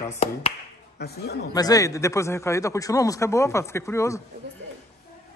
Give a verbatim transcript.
Tá assim. Assim ou não? Mas aí, depois da recaída, continua? A música é boa, pá. Fiquei curioso. Eu gostei.